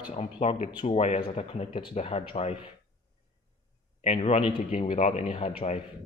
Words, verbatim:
to unplug the two wires that are connected to the hard drive and run it again without any hard drive.